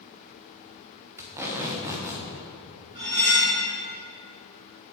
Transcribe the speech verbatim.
(no speech)